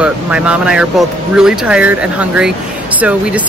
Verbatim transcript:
But my mom and I are both really tired and hungry, so we decided